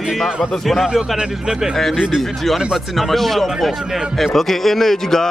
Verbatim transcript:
Okay, energy guy.